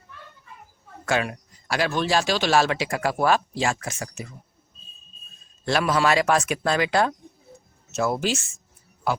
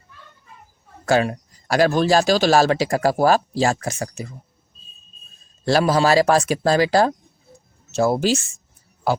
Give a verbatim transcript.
कर्ण। अगर भूल जाते हो तो लाल बटे कक्का को आप याद कर सकते हो। लंब हमारे पास कितना है बेटा, चौबीस, और